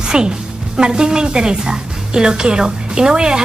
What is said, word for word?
Sí, Martín me interesa y lo quiero y no voy a dejar